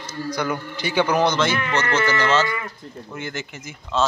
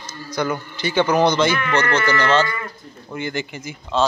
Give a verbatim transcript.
चलो ठीक है प्रमोद भाई, बहुत बहुत धन्यवाद। और ये देखें जी